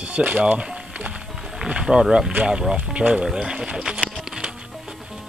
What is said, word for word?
Sit, y'all. Just brought her up and drive her off the trailer there.